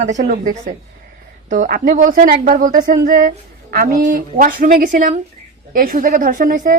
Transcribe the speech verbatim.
বাংলাদেশের লোক দেখছে। তো আপনি বলছেন একবার বলতেছেন যে আমি ওয়াশরুমে গেছিলাম এই সুযোগে ধর্ষণ হয়েছে,